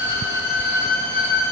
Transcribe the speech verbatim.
(no speech)